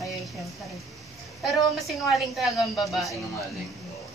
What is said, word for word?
Ay, siyempre. Pero masinungaling talaga ang babae. Masinungaling.